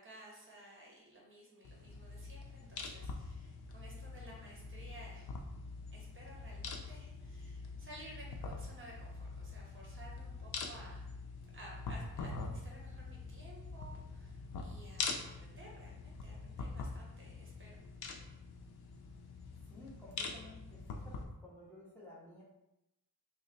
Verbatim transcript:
casa y lo mismo y lo mismo de siempre. Entonces, con esto de la maestría, espero realmente salir de mi zona de confort, o sea, forzarme un poco a, a, a, a administrar mejor mi tiempo y a aprender realmente, a aprender bastante, espero. Sí, completamente. Cuando yo hice la mía,